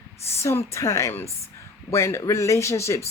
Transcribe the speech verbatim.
sometimes when relationships